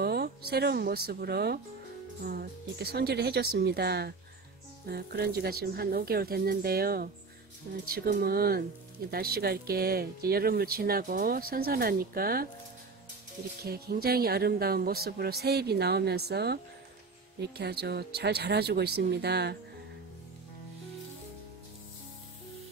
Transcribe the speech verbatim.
새로운 모습으로 어, 이렇게 손질을 해줬습니다. 어, 그런 지가 지금 한 오 개월 됐는데요. 어, 지금은 날씨가 이렇게 이제 여름을 지나고 선선하니까 이렇게 굉장히 아름다운 모습으로 새잎이 나오면서 이렇게 아주 잘 자라주고 있습니다.